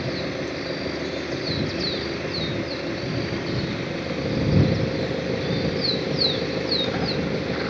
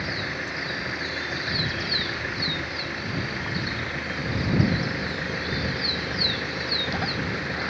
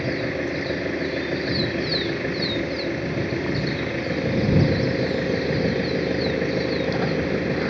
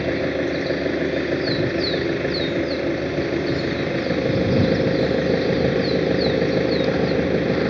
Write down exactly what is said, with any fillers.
(no speech)